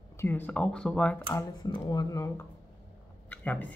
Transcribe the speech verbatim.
Hier ist auch soweit alles in Ordnung. Ja, bis